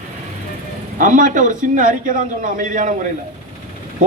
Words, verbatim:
அம்மாட்ட ஒரு சின்ன அறிக்கை தான் சொன்னோம் அமைதியான முறையில்.